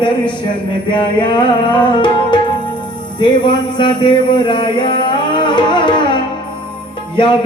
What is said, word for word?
दर्शन द्याया देवांचा देवराया या